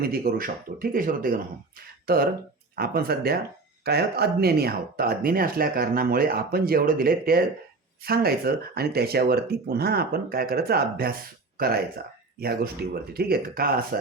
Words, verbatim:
मी ते करू शकतो. ठीक आहे श्रोतेगण. हो, तर आपण सध्या काय आहोत, अज्ञानी आहोत. तर अज्ञानी असल्या कारणामुळे आपण जेवढं दिले ते सांगायचं आणि त्याच्यावरती पुन्हा आपण काय करायचं, अभ्यास करायचा ह्या गोष्टीवरती. ठीक आहे का, असं